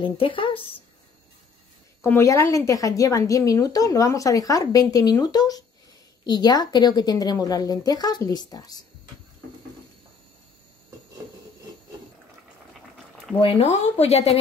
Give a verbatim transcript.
lentejas. Como ya las lentejas llevan diez minutos, lo vamos a dejar veinte minutos y ya creo que tendremos las lentejas listas. Bueno, pues ya tenemos